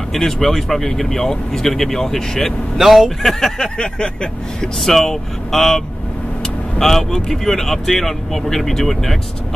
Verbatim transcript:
In his will, he's probably going to give me all. He's going to give me all his shit. No. So, um, uh, we'll give you an update on what we're going to be doing next.